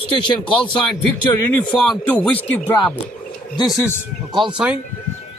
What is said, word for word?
Station call sign Victor Uniform to Whiskey Bravo. This is a call sign.